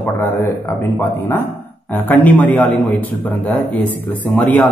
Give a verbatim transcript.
படுறாரு அப்படின்னு பாத்தீங்கன்னா கன்னி மரியாளின் வயிற்றில் பிறந்த இயேசு கிறிஸ்து. மரியாள்